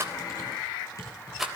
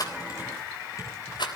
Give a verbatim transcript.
(no speech)